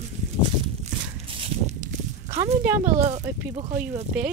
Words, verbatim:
Comment down below if people call you a big